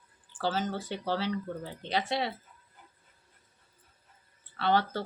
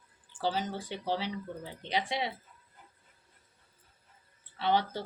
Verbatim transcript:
Comment বক্সে comment করবে, ঠিক আছে? আমার তো